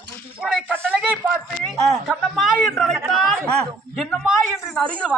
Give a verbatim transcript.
உன்னை கட்டளையை பார்த்து கண்ணம்மா என்று அழைத்தால் என்னம்மா என்று அருகில்